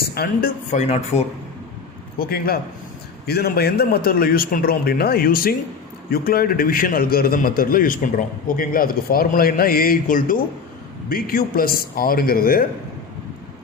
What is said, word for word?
And five not four. ஓகேங்களா? இது நம்ம எந்த மெத்தடில் யூஸ் பண்ணுறோம் அப்படின்னா யூஸிங் யூக்ளிட் டிவிஷன் அல்காரிதம் மெத்தடில் யூஸ் பண்ணுறோம். ஓகேங்களா? அதுக்கு ஃபார்முலா என்ன? ஏ equal to be Q plus ஆருங்கிறது